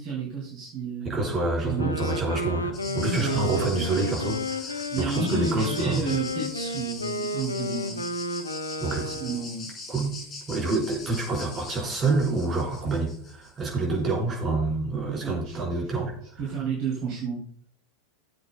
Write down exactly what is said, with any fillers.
Faire l'Écosse aussi. Euh... L'Écosse, ouais, j'en m'attire vachement. Ouais. En plus, je suis pas un gros fan du soleil, perso. Donc, je pense que l'Écosse. Ouais. Peut-être sous un ou deux mois. Ok. Cool. Ouais, du coup, toi, tu préfères partir seul ou genre accompagné? Est-ce que les deux te dérangent? Enfin, est-ce qu'un des deux te dérange? Je peux faire les deux, franchement.